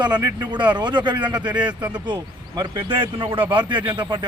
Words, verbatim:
అన్నింటినీ కూడా రోజు ఒక విధంగా తెలియజేసేందుకు మరి పెద్ద ఎత్తున కూడా భారతీయ జనతా పార్టీ